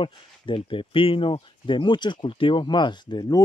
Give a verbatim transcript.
del pepino, de muchos cultivos más, del